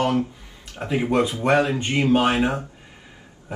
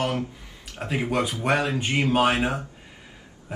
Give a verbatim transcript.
I think it works well in G minor.